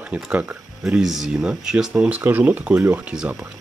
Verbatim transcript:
Пахнет как резина, честно вам скажу, но такой легкий запах.